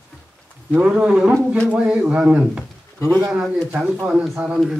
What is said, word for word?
여러 연구 결과에 의하면 건강하게 장수하는 사람들